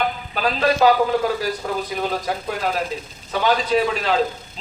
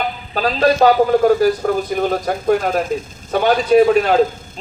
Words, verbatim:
మనందరి పాపముల కొరకు యేసు ప్రభు శిలువలో చనిపోయినాడండి, సమాధి చేయబడినాడు.